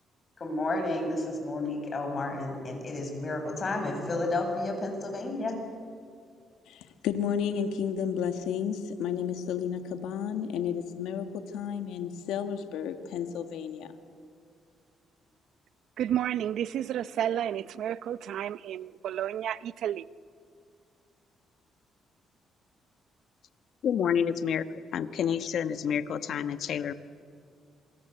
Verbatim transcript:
Good morning. This is Monique L. Martin, and it is miracle time in Philadelphia, Pennsylvania. Good morning and kingdom blessings. My name is Selena Caban, and it is miracle time in Sellersburg, Pennsylvania. Good morning. This is Rosella, and it's miracle time in Bologna, Italy. Good morning. It's miracle. I'm Kanisha, and it's miracle time in Taylor,